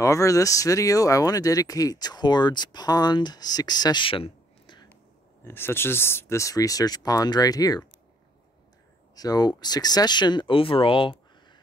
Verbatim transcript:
However, this video I want to dedicate towards pond succession, such as this research pond right here. So succession overall